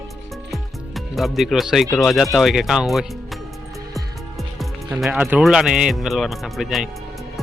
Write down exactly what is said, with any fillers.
બાપ દીકરો સહી કરવા જતા હોય કે કાં હોય અને આ ધ્રોળાને અહીં જ મેળવાના આપણે જાય